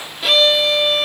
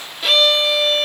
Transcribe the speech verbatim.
(no speech)